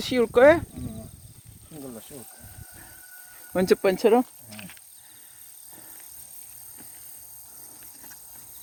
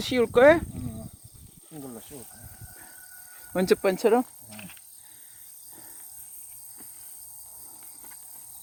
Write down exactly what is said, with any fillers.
씌울 거야? 응, 이걸로 씌울 거야. 먼저 번처럼?